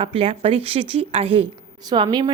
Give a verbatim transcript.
आपल्या परीक्षेची आहे. स्वामी